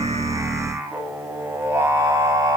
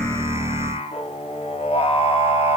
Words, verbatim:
(no speech)